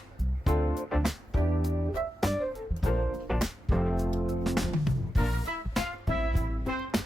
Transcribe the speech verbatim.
(no speech)